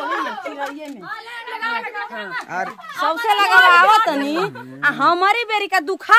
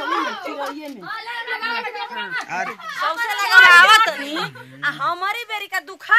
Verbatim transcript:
सबसे लगा आवत नहीं हमारी बेरी का दुखा